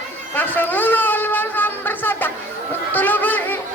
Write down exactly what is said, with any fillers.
Rasulullah bersabda,